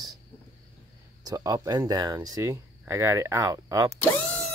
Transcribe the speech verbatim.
to up and down. You see? I got it out, up,